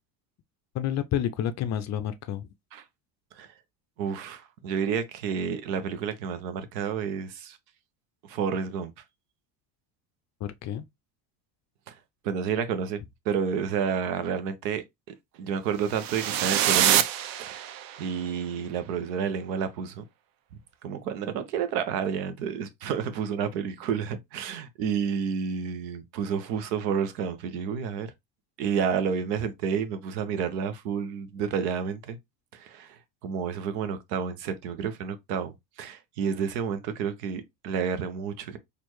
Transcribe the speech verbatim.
¿Cuál es la película que más lo ha marcado? Uf, yo diría que la película que más me ha marcado es Forrest Gump. ¿Por qué? Pues no sé si la conoce, pero o sea, realmente eh, yo me acuerdo tanto de que estaba en el colegio y la profesora de lengua la puso, como cuando no quiere trabajar ya, entonces puso una película y puso Fuso Forrest Gump y yo digo, uy, a ver. Y ya lo vi, me senté y me puse a mirarla full detalladamente, como eso fue como en octavo, en séptimo, creo que fue en octavo. Y desde ese momento creo que le agarré mucho